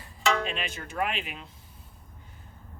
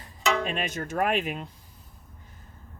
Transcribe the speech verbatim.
And as you're driving,